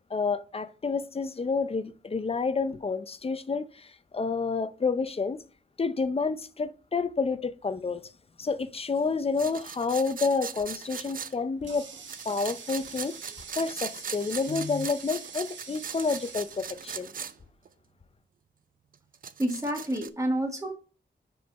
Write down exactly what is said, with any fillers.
uh, activists, you know, re- relied on constitutional uh, provisions to demand stricter polluted controls. So it shows, you know, how the constitutions can be a powerful tool for sustainable development and ecological protection. Exactly. And also